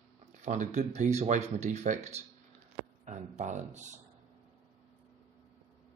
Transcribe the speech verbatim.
Find a good piece away from a defect and balance.